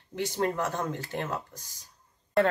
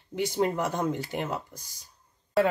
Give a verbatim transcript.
बीस मिनट बाद हम मिलते हैं वापस।